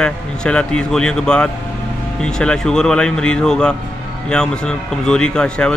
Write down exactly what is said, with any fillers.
इंशाल्लाह तीस गोलियों के बाद इंशाल्लाह शुगर वाला भी मरीज़ होगा या मसलन कमज़ोरी का, शहवत